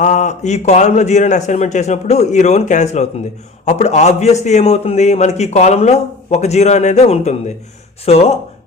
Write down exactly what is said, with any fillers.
ఈ కాలంలో జీరోని అసైన్మెంట్ చేసినప్పుడు ఈ రోని క్యాన్సిల్ అవుతుంది. అప్పుడు ఆబ్వియస్లీ ఏమవుతుంది, మనకి ఈ కాలంలో ఒక జీరో అనేది ఉంటుంది. సో